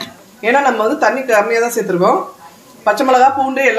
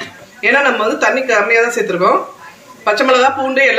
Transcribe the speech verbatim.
ஏன்னா நம்ம வந்து தண்ணி கம்மியாக தான் சேர்த்துருக்கோம். பச்சை மிளகா பூண்டு எல்லாம்